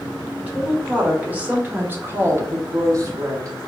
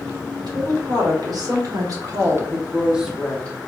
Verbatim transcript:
Total product is sometimes called a gross rent.